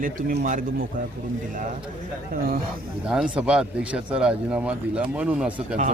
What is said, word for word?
तुम्ही मार्ग मोकळा करून दिला, विधानसभा अध्यक्षाचा राजीनामा दिला म्हणून असं त्यांचं